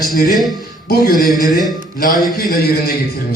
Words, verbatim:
bu görevleri layıkıyla yerine getirmiş.